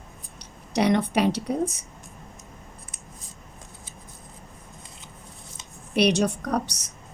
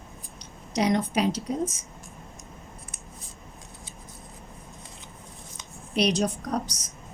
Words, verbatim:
Ten of Pentacles, Page of Cups,